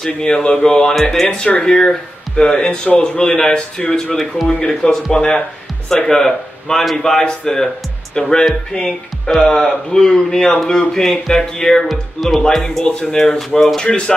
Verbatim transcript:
Insignia logo on it. The insert here, the insole is really nice too. It's really cool. We can get a close up on that. It's like a Miami Vice, the the red, pink, uh, blue, neon blue, pink Nike Air with little lightning bolts in there as well. True to size.